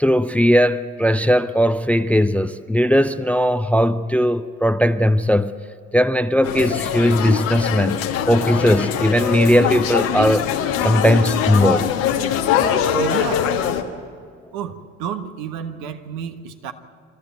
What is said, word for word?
through fear, pressure, or fake cases. Leaders know how to protect themselves. Their network is huge. Businessmen, officers, even media people are sometimes involved. Oh, don't even get me started.